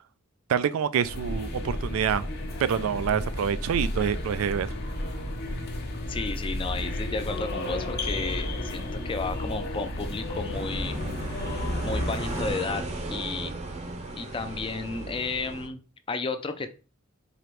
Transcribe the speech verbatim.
darle como que su oportunidad, pero no la desaprovechó y lo, de- lo dejé de ver. Sí, sí, no, ahí estoy de acuerdo con vos porque siento que va como un, pa' un público muy, muy bajito de edad y, y también em, hay otro que